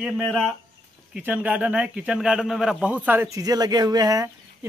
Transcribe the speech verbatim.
ये मेरा kitchen garden है। किचन गार्डन में मेरा बहुत सारे चीज़ें लगे हुए हैं।